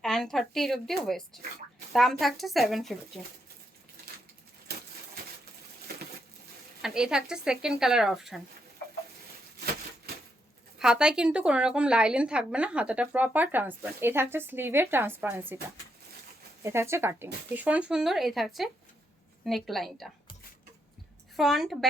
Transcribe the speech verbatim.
And থার্টির অবধি West. দাম থাকছে সেভেন ফিফটি। আর এ থাকছে সেকেন্ড কালার অপশান। হাতায় কিন্তু কোনো রকম লাইলিন থাকবে না, হাতাটা প্রপার ট্রান্সপারেন্ট। এ থাকছে স্লিভের ট্রান্সপারেন্সিটা, এ থাকছে কাটিং, ভীষণ সুন্দর। এ থাকছে নেক লাইনটা, ফ্রন্ট ব্যাক